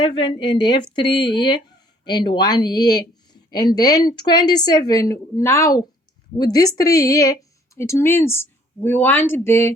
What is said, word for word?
seven and have three here and one here. And then twenty-seven, now with this three here, it means we want the